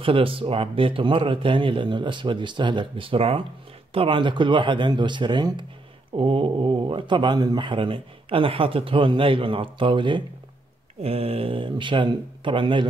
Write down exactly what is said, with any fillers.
خلص وعبيته مرة تانية لأنه الأسود يستهلك بسرعة. طبعا لكل واحد عنده سرنج، وطبعا المحرمة أنا حاطط هون نايلون على الطاولة مشان طبعا نايلون